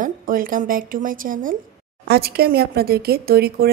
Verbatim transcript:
Welcome back to my channel. আজকে আমি আপনাদেরকে তৈরি করে